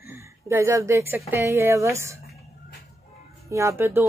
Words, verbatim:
guys आप देख सकते हैं ये है बस, यहाँ पे दो